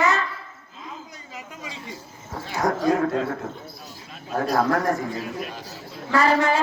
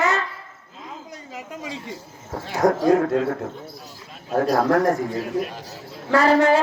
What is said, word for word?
அதுக்கு நம்ம என்ன செய்யுது? மருமக